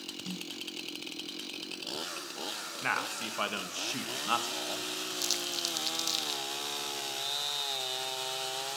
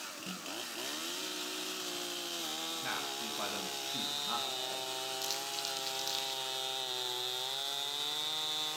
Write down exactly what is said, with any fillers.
Now, see if I don't shoot on that.